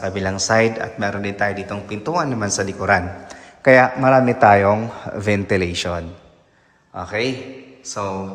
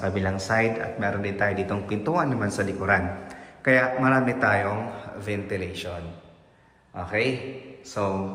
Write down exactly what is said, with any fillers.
kabilang side at meron din tayo ditong pintuan naman sa likuran. Kaya marami tayong ventilation. Okay? So,